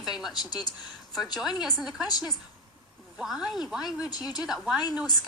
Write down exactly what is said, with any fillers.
Very much indeed for joining us. And the question is, why? Why would you do that? Why no